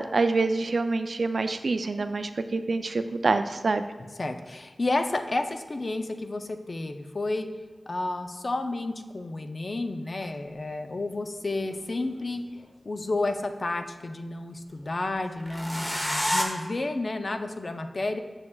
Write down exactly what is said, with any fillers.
às vezes realmente é mais difícil, ainda mais pra quem tem dificuldade, sabe. Certo. E essa essa experiência que você teve foi, ah, somente com o Enem, né, eh, ou você sempre usou essa tática de não estudar, de não não ver, né, nada sobre a matéria